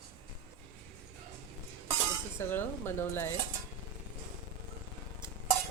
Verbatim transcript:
असं सगळं बनवलं आहे.